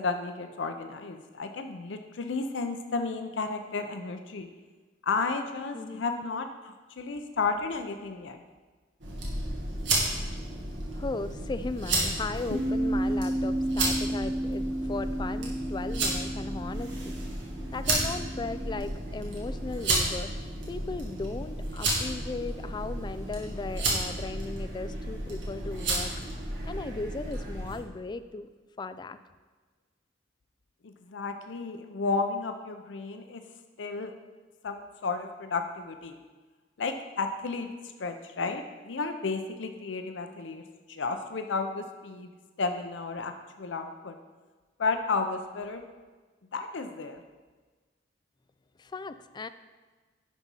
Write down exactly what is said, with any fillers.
Suddenly gets organized. I can literally sense the main character energy. I just have not actually started anything yet. Oh, same man. I opened my laptop, started at it for fun, twelve minutes, and honestly, that alone felt like emotional labor. People don't appreciate how mental dra- uh, draining it is to people to work, and I deserve a small break to, for that. Exactly. Warming up your brain is still some sort of productivity. Like athlete stretch, right? We are basically creative athletes, just without the speed, stamina, or actual output. But our spirit, that is there. Facts.